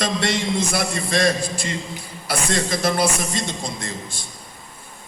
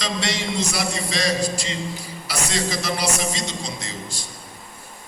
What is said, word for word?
também nos adverte acerca da nossa vida com Deus.